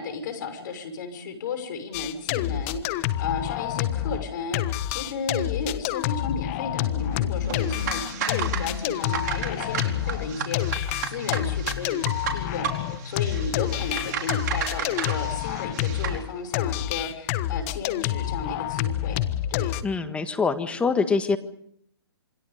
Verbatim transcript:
的一个小时的时间去多学一门技能，呃，上一些课程，其实也有一些非常免费的。你如果说你现在比较简单的，还有一些免费的一些资源去可以利用，所以有可能会给你带到一个新的一个就业方向，一个呃兼职这样的一个机会。对，嗯，没错，你说的这些